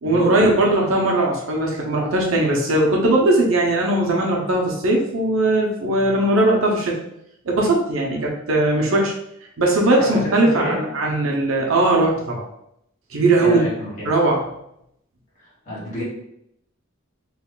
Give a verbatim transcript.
ومن قريب برضه رُحتها مرّة مع صحابي بس لكن ما رُحتهاش تاني، بس كنت باتبسط يعني لإنه زمان رُحتها في الصيف و ومن قريب رُحتها في الشتا، اتبسطت يعني كانت مش وحشة، بس الvibes أنت رُحت مختلفة قبل عن كده؟ عن ال آه رُحت طبعًا، كبيرة أوي، تمام، أوكي. روعة. آه، أنت بج